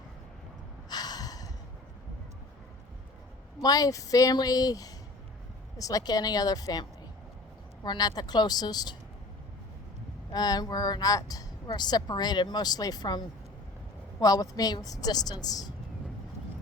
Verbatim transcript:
My family is like any other family. We're not the closest. Uh, we're not, we're separated mostly from, well, with me, with distance.